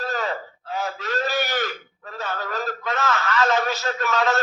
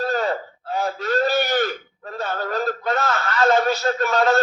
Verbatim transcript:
ದೇವರಿಗೆ ಒಂದು ಒಂದು ಕೊಡ ಹಾಲು ಅಭಿಷೇಕ ಮಾಡೋದು